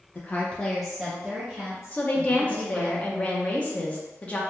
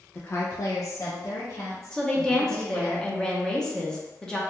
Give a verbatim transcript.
The card players set up their accounts, So they and danced everybody there went. and ran races. The